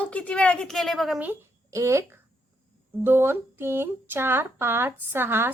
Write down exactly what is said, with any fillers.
किती वेळा घेतलेले बघा मी, एक दोन तीन चार पाच सहा